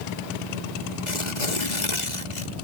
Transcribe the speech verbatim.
(no speech)